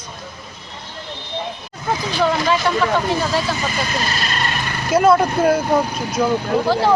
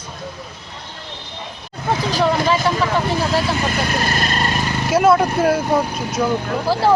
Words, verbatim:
প্রচুর গরম, গায়ে চাম্পারটা কিনা যায়, চাম্পারটা কিনা। কেন হঠাৎ করে জল?